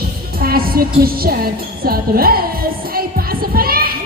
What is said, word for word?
As you Christian sa tres ay pasok pa rin!